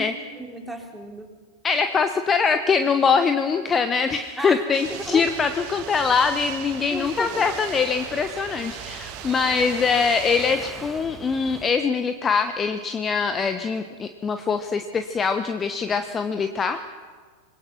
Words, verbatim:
É. Muito a fundo. Ele é quase super-herói, porque ele não morre nunca, né? Tem tiro pra tudo quanto é lado e ninguém nunca acerta nele, é impressionante. Mas é, ele é tipo um, um ex-militar, ele tinha é, de, uma força especial de investigação militar.